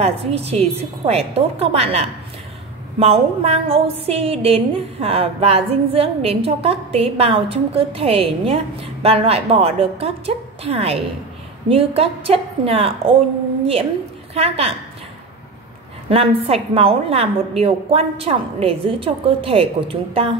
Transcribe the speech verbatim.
và duy trì sức khỏe tốt các bạn ạ. Máu mang oxy đến à, và dinh dưỡng đến cho các tế bào trong cơ thể nhé, và loại bỏ được các chất thải như các chất à, ô nhiễm khác ạ. Làm sạch máu là một điều quan trọng để giữ cho cơ thể của chúng ta